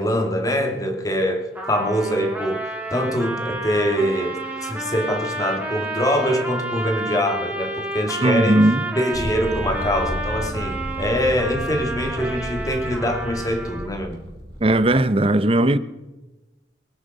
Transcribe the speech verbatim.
Holanda, né? Que é famoso aí por tanto ter, ser patrocinado por drogas quanto por venda de armas, né? Porque eles querem uhum. ter dinheiro para uma causa. Então, assim, é, infelizmente a gente tem que lidar com isso aí tudo, né, meu amigo? É verdade, meu amigo.